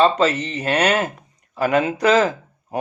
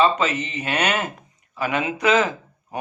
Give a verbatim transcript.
आप ही हैं अनंत